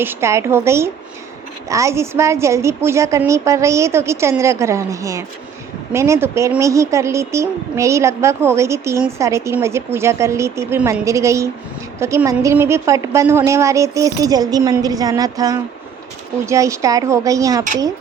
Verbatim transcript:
Start हो गई। आज इस बार जल्दी पूजा करनी पड़ रही है तो कि चंद्र ग्रहण है। मैंने दोपहर में ही कर ली थी, मेरी लगभग हो गई थी तीन साढ़े तीन बजे पूजा कर ली थी। फिर मंदिर गई तो कि मंदिर में भी फट बंद होने वाले थे, इसलिए जल्दी मंदिर जाना था। पूजा स्टार्ट हो गई यहाँ पे।